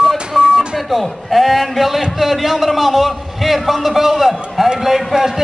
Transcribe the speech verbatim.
En wellicht uh, die andere man hoor, Geert van der Velde. Hij bleef uh,